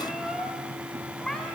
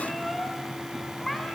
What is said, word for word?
(no speech)